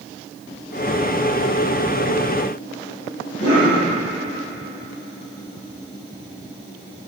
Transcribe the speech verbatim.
(no speech)